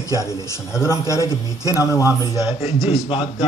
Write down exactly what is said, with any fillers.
क्या रिलेशन है? अगर हम कह रहे हैं कि मीथेन हमें वहां मिल जाए, जी इस बात का